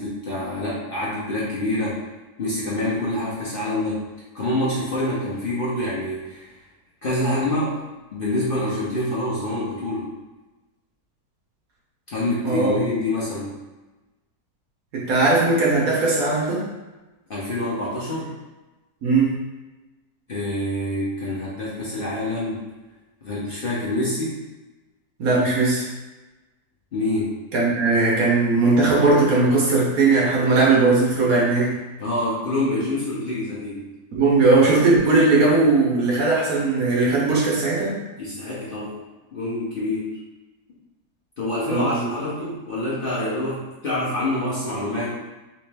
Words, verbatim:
أنت لأ عدِّت بلاد كبيرة، ميسي كان بيعمل كل حاجة في كأس العالم ده، كمان ماتش الفاينل كان فيه برضه يعني كذا هجمة بالنسبة للأرجنتين خلاص ضمنوا البطولة. هجمة اه، هيجوين دي مثلًا انت عارف مين كان هداف كاس العالم ده؟ ألفين وأربعتاشر امم آآ كان هداف كأس العالم غ مش فاكر ميسي؟ لا مش ميسي. مين؟ كان كان المنتخب برضه كان مكسر الدنيا لحد ما نعمل البرازيل في ربع النهائي. آه كولومبيا جيمس رودريجيز أكيد. كولومبيا، اه شفت الجول اللي جابه، اللي خد احسن، اللي خد بوشكاس ساعتها. يستحق طبعًا، جون كبير. طب اه، وألفين وعشرة حضرته والّا أنت يا دوبك تعرف عنه بس معلومات؟